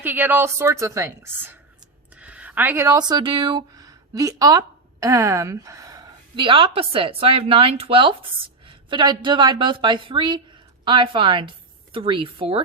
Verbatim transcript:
could get all sorts of things. I could also do the op um the opposite. So I have nine twelfths. If I divide both by three, I find three fourths.